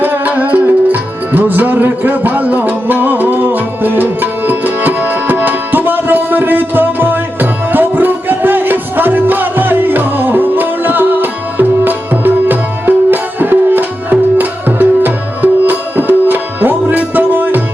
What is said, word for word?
রোজা রেখে ভালো মতে তোমার অমৃতময় তবরুকে ইফতার করাইও মোলা অমৃতময়